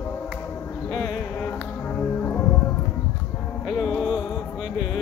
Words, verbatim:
Hey. Hallo, Freunde.